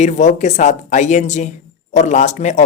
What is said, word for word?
फिर वर्ब के साथ आई एन जी और लास्ट में